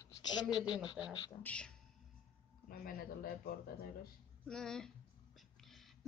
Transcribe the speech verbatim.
Kato mitä Tiimatta näyttää. Mä menen tolleen portaita ylös. Näin.